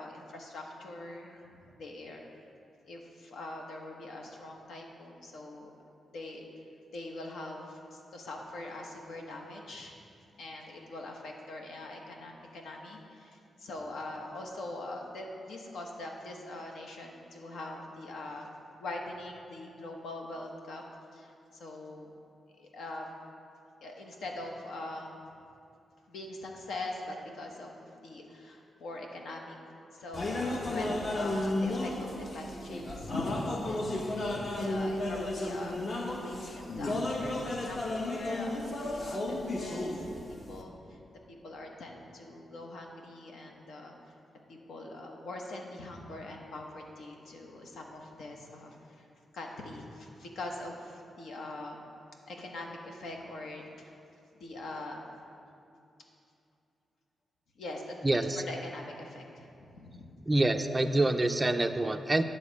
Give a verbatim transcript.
infrastructure there if uh, there will be a strong typhoon. So they they will have to suffer a severe damage, and it will affect their uh, econo- economy. So uh, also uh, that this caused them this uh, nation to have the uh, widening the global wealth gap. So um, uh, instead of uh, being success, but because of the poor economic. So when uh, the effect of the climate change hits, then uh, it probably uh, brings them down to their economic uh, development, and the people the people are tend to go hungry, and uh, the people uh, worsen the hunger and poverty to some of this uh, country because of the uh, economic effect, or the uh, yes, that, that's for Yes. the economic effect. Yes, I do understand that one. And